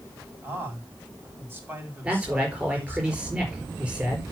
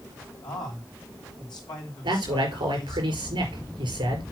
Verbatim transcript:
Ah, in spite of That's what I call a pretty snick, he said.